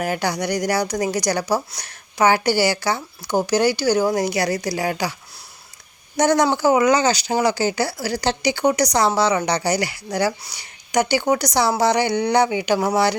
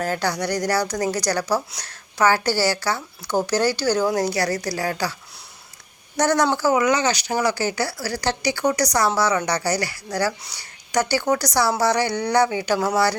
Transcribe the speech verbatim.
കേട്ടോ. അന്നേരം ഇതിനകത്ത് നിങ്ങൾക്ക് ചിലപ്പം പാട്ട് കേൾക്കാം, കോപ്പിറൈറ്റ് വരുമോ എന്ന് എനിക്കറിയത്തില്ല കേട്ടോ. അന്നേരം നമുക്ക് ഉള്ള കഷ്ണങ്ങളൊക്കെ ഇട്ട് ഒരു തട്ടിക്കൂട്ട് സാമ്പാർ ഉണ്ടാക്കാം അല്ലേ. അന്നേരം തട്ടിക്കൂട്ട് സാമ്പാർ എല്ലാ വീട്ടമ്മമാരും